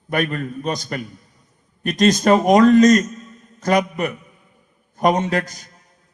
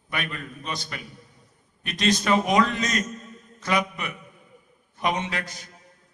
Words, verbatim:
Bible Gospel. It is the only club founded